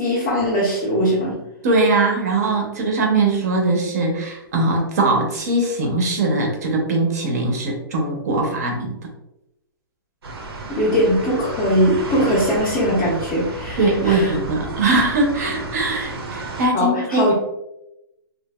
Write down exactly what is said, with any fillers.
地方的食物是吗？对呀，然后这个上面说的是，呃，早期形式的这个冰淇淋是中国发明的。有点不可以不可相信的感觉。对，我也觉得。大家好今天好